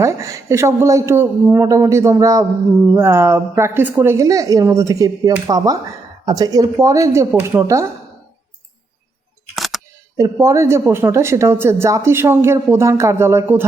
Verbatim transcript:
হয়। এই সবগুলো একটু মোটামুটি তোমরা প্র্যাকটিস করে গেলে এর মধ্যে থেকে পাবা। আচ্ছা, এর পরের যে প্রশ্নটা এর পরের যে প্রশ্নটা সেটা হচ্ছে জাতিসংঘের প্রধান কার্যালয় কোথায়?